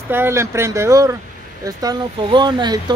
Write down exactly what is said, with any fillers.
Está el emprendedor, están los fogones y todo.